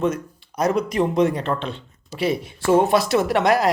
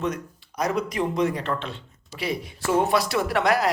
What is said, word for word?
ஒன்பது அறுபத்தி ஒன்பதுங்க total. Okay, so first வந்து நம்ம